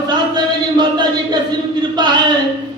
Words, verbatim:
साथ में मेरी माता जी कैसी कृपा है।